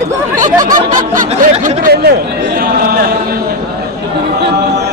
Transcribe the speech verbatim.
కూతురు వెళ్ళు.